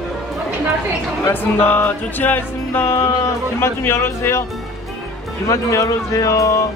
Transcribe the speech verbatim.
고맙습니다. 좀 지나겠습니다. 길만 좀 열어주세요. 길만 좀 열어주세요.